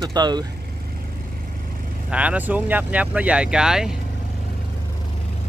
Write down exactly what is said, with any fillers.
từ từ thả nó xuống, nhấp nhấp nó vài cái.